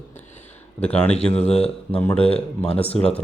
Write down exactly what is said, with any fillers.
അത് കാണിക്കുന്നത് നമ്മുടെ മനസ്സുകൾ